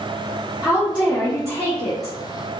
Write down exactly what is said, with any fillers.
How dare you take it?